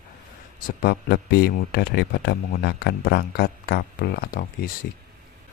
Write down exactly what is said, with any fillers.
sebab lebih mudah daripada menggunakan perangkat kabel atau fisik.